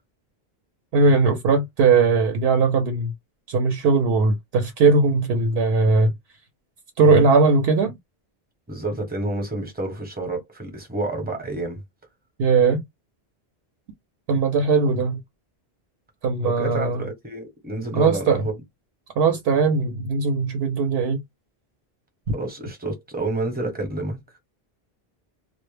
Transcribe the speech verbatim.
أيوة يعني أوفرات آه، ليها علاقة بنظام الشغل وتفكيرهم في ال- في طرق العمل وكده. بالظبط، هتلاقي إن هو مثلا بيشتغلوا في الشهر في الأسبوع أربع أيام. ياه. طب ما ده حلو ده. طب لو كده تعالى ما دلوقتي ننزل نقعد خلاص على ت- القهوة. خلاص تمام، ننزل ونشوف الدنيا إيه. خلاص قشطات، أول ما أنزل أكلمك.